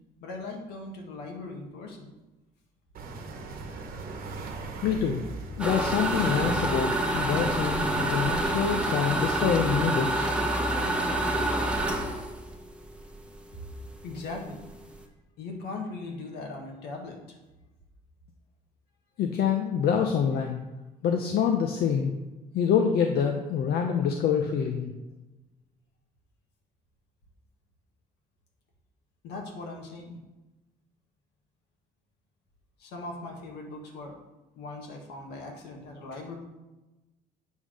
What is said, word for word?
but I like going to the library in person. Me too. There's something nice about browsing into the from discovering new books. Exactly. You can't really do that on a tablet. You can browse online, but it's not the same. You don't get the random discovery feeling. That's what I'm saying. Some of my favorite books were ones I found by accident at a library.